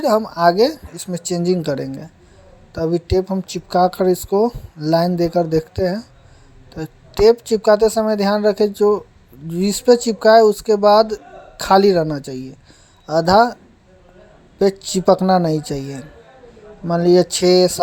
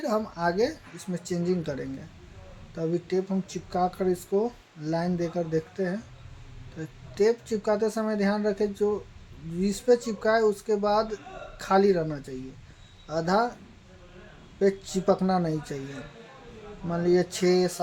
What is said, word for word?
हम आगे इसमें चेंजिंग करेंगे। तो अभी टेप हम चिपका कर इसको लाइन देकर देखते हैं। तो टेप चिपकाते समय ध्यान रखें जो जिस पे चिपकाए उसके बाद खाली रहना चाहिए, आधा पे चिपकना नहीं चाहिए। मान लीजिए छः